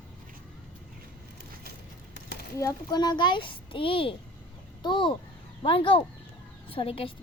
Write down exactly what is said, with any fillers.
Iya, ko na guys. three, two, one, go. Sorry guys,